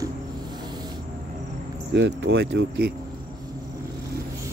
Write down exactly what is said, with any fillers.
Good boy, Dookie.